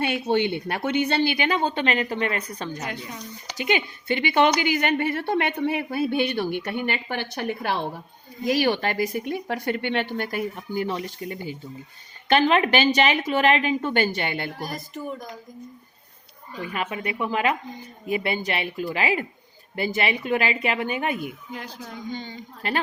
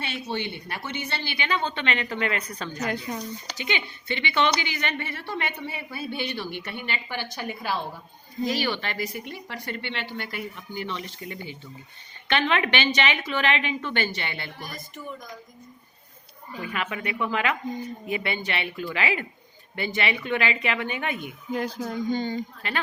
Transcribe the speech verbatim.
एक वो ही लिखना, कोई रीजन नहीं देना, वो तो मैंने तुम्हें वैसे समझा दिया, ठीक है। फिर भी कहोगे रीजन भेजो तो मैं तुम्हें कहीं भेज दूंगी, कहीं नेट पर अच्छा लिख रहा होगा, यही होता है बेसिकली, पर फिर भी मैं तुम्हें कहीं अपनी नॉलेज के लिए भेज दूंगी। Convert benzyl chloride into benzyl alcohol, तो यहाँ पर देखो हमारा ये बेंजाइल क्लोराइड, बेंजाइल क्लोराइड क्या बनेगा ये, है ना।